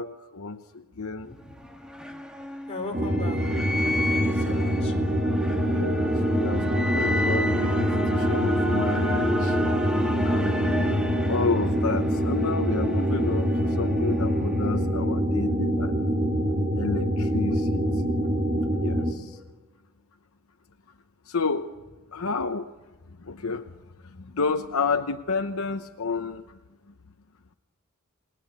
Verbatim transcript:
Once again. Yeah, welcome back. Thank you so much. Yeah, so that's been a lovely conversation of mine and all of that. And now we are moving on to something that concerns our daily life, electricity. Yes. So, how, okay, does our dependence on